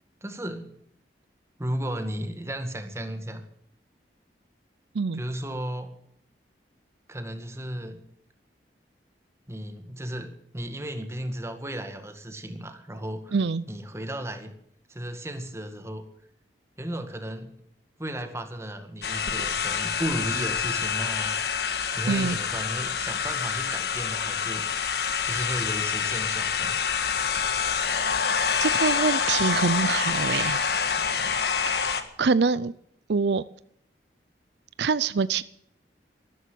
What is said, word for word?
但是如果你这样想象一下，比嗯如说，可能就是你就是你，因为你毕竟知道未来有的事情嘛，然后嗯你回到来就是现实的时候，有那种可能未来发生了你一些可能不如意的事情那你会怎嗯么办？你会想办法去改变呢，还是就是会维持现状这样？这个问题很好诶，可能我看什么情